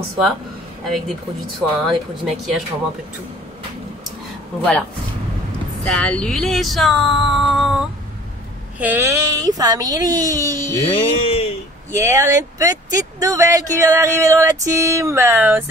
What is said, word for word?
soi, avec des produits de soins, des produits de maquillage, vraiment un peu de tout. Donc voilà. Salut les gens! Hey family! Yeah! Yeah, on a une petite nouvelle qui vient d'arriver dans la team!